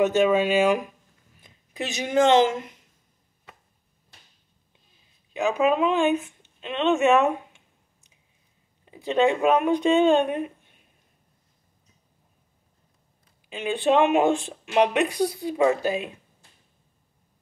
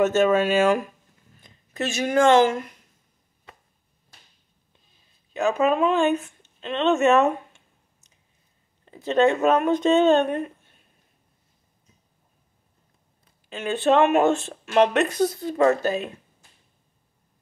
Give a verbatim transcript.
about that right now. Cause you know, y'all part of my life. And I love y'all. Today's almost day eleven. And it's almost my big sister's birthday.